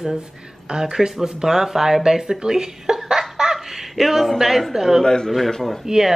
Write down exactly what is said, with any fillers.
a Christmas bonfire basically. It was bonfire. nice though. It was nice though. We had fun. Yeah.